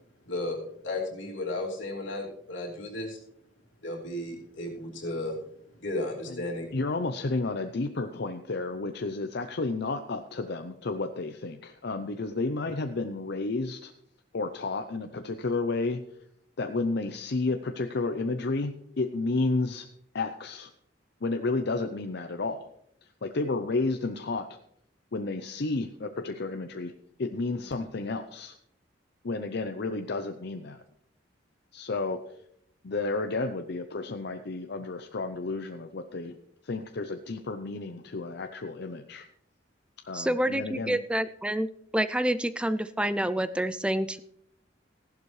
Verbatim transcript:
the ask me what I was saying when I when I drew this, they'll be able to get an understanding. You're almost hitting on a deeper point there, which is it's actually not up to them to what they think, um, because they might have been raised or taught in a particular way that when they see a particular imagery, it means X, when it really doesn't mean that at all. Like they were raised and taught when they see a particular imagery, it means something else, when again, it really doesn't mean that. So there again would be a person might be under a strong delusion of what they think there's a deeper meaning to an actual image. Um, so where did you again, get that, and like how did you come to find out what they're saying to